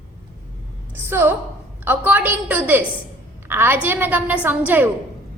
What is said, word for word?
so according to this આજે મેં તમને સમજાવ્યું